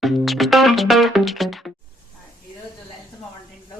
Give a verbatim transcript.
ఈరోజు లలితమ్మ వంటింట్లో